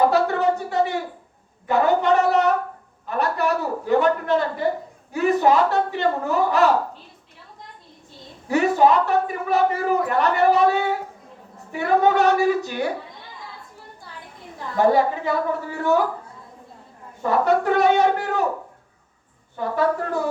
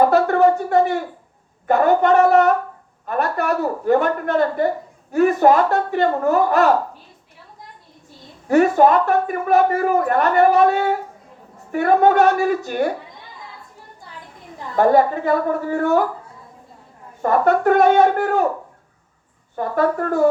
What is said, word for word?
స్వతంత్రం వచ్చిందని గర్వపడాలా? అలా కాదు. ఏమంటున్నాడంటే ఈ స్వాతంత్ర్యమును ఈ స్వాతంత్ర్యంలో మీరు ఎలా నిలవాలి? స్థిరముగా నిలిచి మళ్ళీ ఎక్కడికి వెళ్ళకూడదు. మీరు స్వతంత్రులు అయ్యారు. మీరు స్వతంత్రుడు